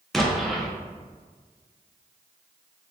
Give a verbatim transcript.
(no speech)